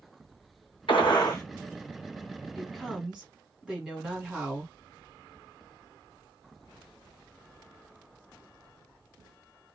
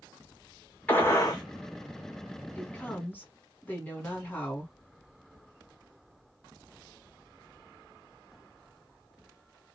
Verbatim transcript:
It comes, they know not how.